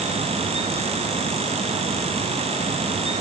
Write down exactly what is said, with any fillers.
(no speech)